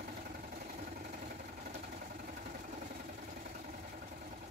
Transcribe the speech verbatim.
(no speech)